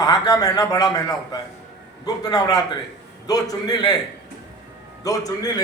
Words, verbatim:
वहाँ का महीना बड़ा महीना होता है, गुप्त नवरात्रि। दो चुन्नी लें, दो चुन्नी लें।